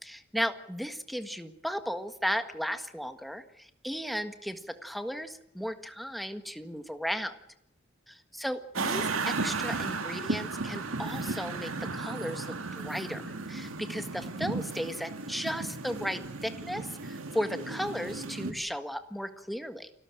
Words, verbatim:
Now, this gives you bubbles that last longer and gives the colors more time to move around. So, these extra ingredients can also make the colors look brighter because the film stays at just the right thickness for the colors to show up more clearly.